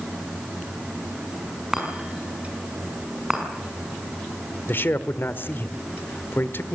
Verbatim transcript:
The sheriff would not see him, for he took